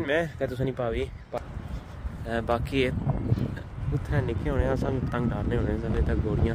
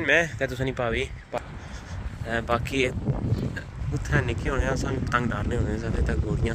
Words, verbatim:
मैं क्या तुसें नहीं पावी बाकी उत्थै निक्के होने अस तंग डारने होने साढ़े तक गोलियां